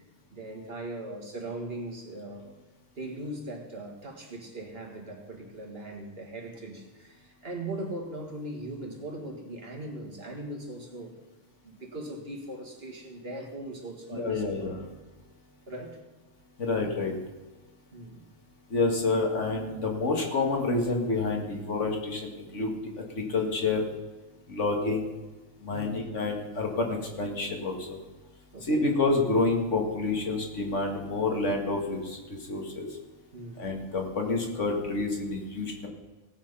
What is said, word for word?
their entire surroundings. Uh, they lose that uh, touch which they have with that particular land, the heritage. And what about not only humans? What about the animals? Animals also, because of deforestation, their homes also are Yeah, yeah, destroyed, yeah. right? Right, right. Mm. Yes, sir. And the most common reason behind deforestation include the agriculture, logging, mining, and urban expansion also. See, Okay. because growing populations demand more land of res- resources, Mm. and companies cut trees in a huge number.